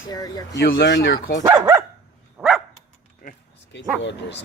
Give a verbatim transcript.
Your, your you learn shock. Your culture. Skateboarders.